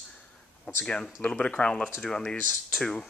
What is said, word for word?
Once again, a little bit of crown left to do on these two.